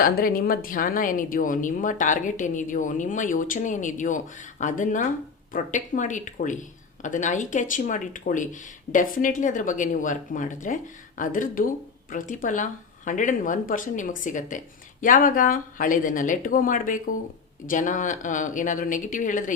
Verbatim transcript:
ಅಂದರೆ ನಿಮ್ಮ ಧ್ಯಾನ ಏನಿದೆಯೋ, ನಿಮ್ಮ ಟಾರ್ಗೆಟ್ ಏನಿದೆಯೋ, ನಿಮ್ಮ ಯೋಚನೆ ಏನಿದೆಯೋ ಅದನ್ನು ಪ್ರೊಟೆಕ್ಟ್ ಮಾಡಿ ಇಟ್ಕೊಳ್ಳಿ, ಅದನ್ನು ಐ ಕ್ಯಾಚಿ ಮಾಡಿ ಇಟ್ಕೊಳ್ಳಿ. ಡೆಫಿನೆಟ್ಲಿ ಅದ್ರ ಬಗ್ಗೆ ನೀವು ವರ್ಕ್ ಮಾಡಿದ್ರೆ ಅದರದ್ದು ಪ್ರತಿಫಲ ಹಂಡ್ರೆಡ್ ಆ್ಯಂಡ್ ಒನ್ ಪರ್ಸೆಂಟ್ ನಿಮಗೆ ಸಿಗುತ್ತೆ. ಯಾವಾಗ? ಹಳೇದನ್ನು ಲೆಟ್ಗೋ ಮಾಡಬೇಕು. ಜನ ಏನಾದರೂ ನೆಗೆಟಿವ್ ಹೇಳಿದ್ರೆ